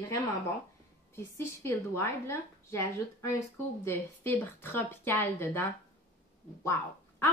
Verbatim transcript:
Vraiment bon. Puis si je file wild, là, j'ajoute un scoop de fibres tropicales dedans. Wow!